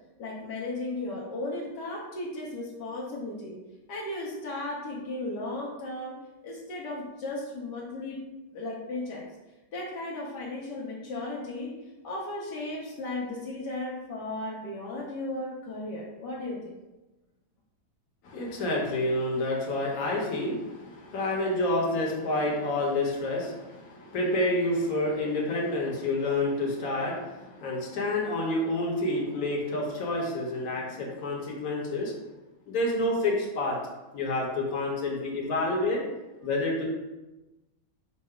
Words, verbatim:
like managing your own income teaches responsibility, and you start thinking long term instead of just monthly like paychecks. That kind of financial maturity often shapes life decisions far beyond your career. What do you think? Exactly, you know, that's why I feel private jobs, despite all this stress, prepare you for independence. You learn to start and stand on your own feet, make tough choices, and accept consequences. There's no fixed path. You have to constantly evaluate whether to